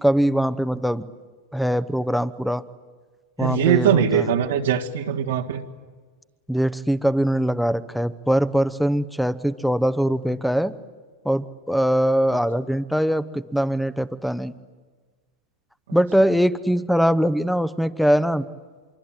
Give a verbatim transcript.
कभी वहाँ पे मतलब है प्रोग्राम पूरा वहाँ ये पे तो नहीं होता देखा है। मैंने जेट्स की कभी वहां पे। जेट स्की का भी उन्होंने लगा रखा है, पर पर्सन शायद से चौदह सौ रुपये का है। और अ, आधा घंटा या कितना मिनट है पता नहीं। बट अच्छा। एक चीज़ खराब लगी ना उसमें, क्या है ना,